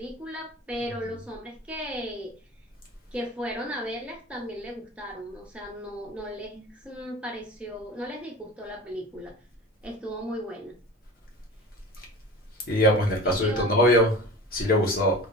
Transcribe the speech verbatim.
película, pero los hombres que, que fueron a verlas también les gustaron, o sea, no, no les mm, pareció, no les disgustó la película, estuvo muy buena. Y digamos, en el caso de tu novio, sí le gustó.